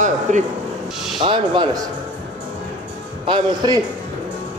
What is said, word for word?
Ajmo, tri. Ajmo, dvanaest. Ajmo, još tri.